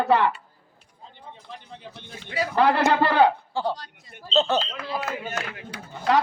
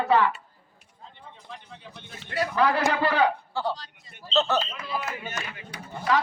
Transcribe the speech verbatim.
मागे घ्या पोरं